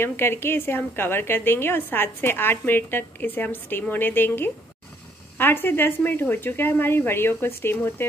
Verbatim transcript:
Medium करके इसे हम कवर कर देंगे और सात से आठ मिनट तक इसे हम स्टीम होने देंगे। आठ से दस मिनट हो चुका है हमारी वड़ियों को स्टीम होते